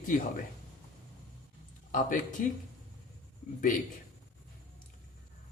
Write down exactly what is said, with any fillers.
কি হবে? আপেক্ষিক বেগ।